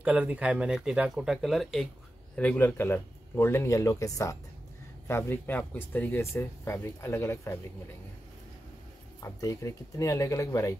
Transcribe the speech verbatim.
Colour दिखाया मैंने, terracotta colour, एक रेगुलर कलर गोल्डन येलो के साथ। फैब्रिक में आपको इस तरीके से फैब्रिक अलग अलग फैब्रिक मिलेंगे। आप देख रहे कितने अलग अलग वैरायटी